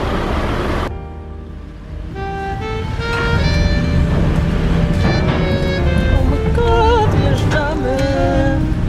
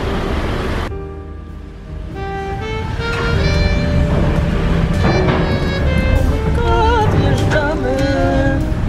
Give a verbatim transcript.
Oh my god, wjeżdżamy.